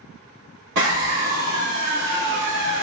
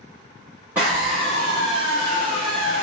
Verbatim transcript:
(no speech)